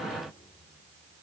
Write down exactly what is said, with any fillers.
(no speech)